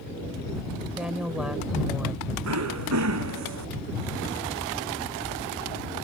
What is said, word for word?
Daniel laughed more.